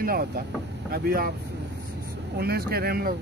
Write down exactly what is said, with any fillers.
ना होता। अभी आप उन्नीस के रैम